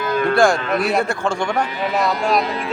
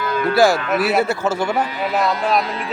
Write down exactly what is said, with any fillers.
দুটা নিয়ে যেতে খরচ হবে না? না আমরা